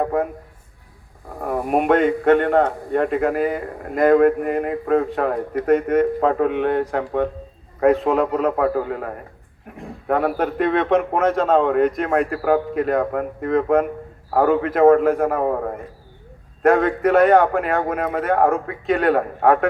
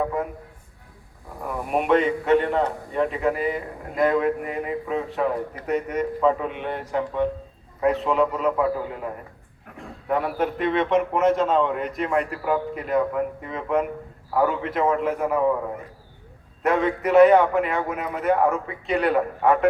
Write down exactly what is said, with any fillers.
आपण मुंबई कलिना या ठिकाणी न्यायवैज्ञानिक प्रयोगशाळा आहे, तिथे इथे पाठवलेलं आहे सॅम्पल, काही सोलापूरला पाठवलेलं आहे. त्यानंतर ते वेपन कोणाच्या नावावर याची माहिती प्राप्त केली आपण. ती वेपन आरोपीच्या वडिलाच्या नावावर आहे. त्या व्यक्तीलाही आपण ह्या गुन्ह्यामध्ये आरोपी केलेला आहे. अटक